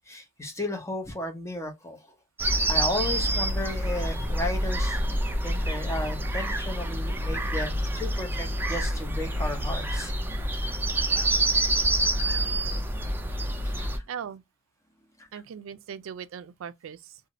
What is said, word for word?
You still hope for a miracle. I always wonder if writers inter- uh, intentionally make them too perfect just to break our hearts. Oh, I'm convinced they do it on purpose.